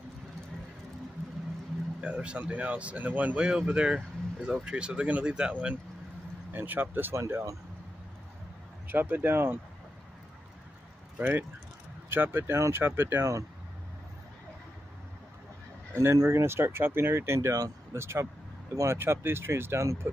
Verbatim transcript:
Yeah, there's something else. And the one way over there is oak tree, so they're gonna leave that one and chop this one down. Chop it down. Right? Chop it down, chop it down. And then we're gonna start chopping everything down. Let's chop, we wanna chop these trees down and put